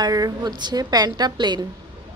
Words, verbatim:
আর হচ্ছে প্যান্টটা প্লেন।